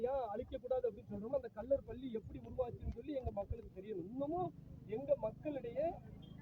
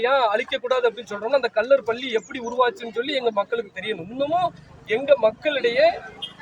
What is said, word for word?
ஏன் அழிக்கக்கூடாது அப்படின்னு சொல்றோம்னா அந்த கள்ளர் பள்ளி எப்படி உருவாச்சுன்னு சொல்லி எங்க மக்களுக்கு தெரியணும். இன்னமும் எங்க மக்களிடையே